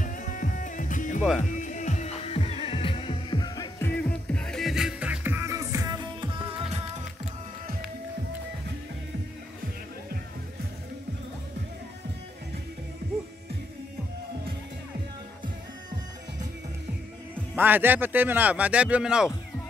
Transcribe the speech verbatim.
Embora. Mais dez para terminar, mais dez abdominal.